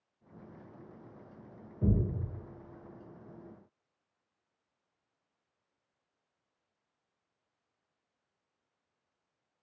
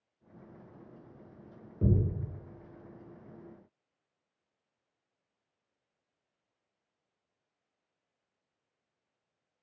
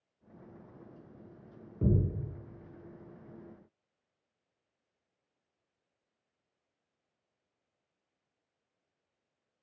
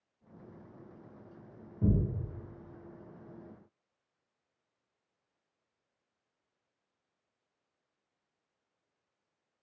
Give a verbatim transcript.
(no speech)